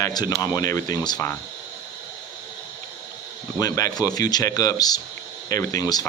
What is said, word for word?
back to normal and everything was fine. Went back for a few checkups. Everything was fine.